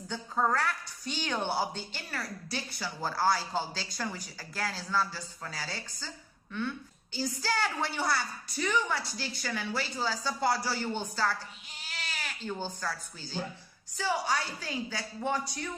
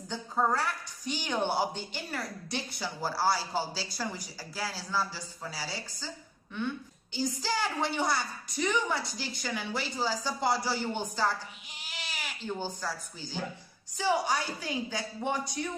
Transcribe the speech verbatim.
the correct feel of the inner diction, what I call diction, which again is not just phonetics. Hmm? Instead, when you have too much diction and way too less appoggio, you will start, you will start squeezing. Right. So I think that what you